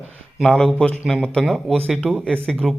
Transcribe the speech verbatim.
నాలుగు పోస్టులు ఉన్నాయి మొత్తంగా. OC two SC group